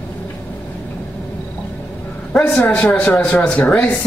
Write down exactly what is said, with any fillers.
Rest, rest, rest, rest, rest, rest.